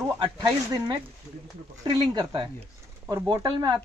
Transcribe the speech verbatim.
वो अट्ठाईस दिन में ट्रिलिंग करता है और बोतल में आता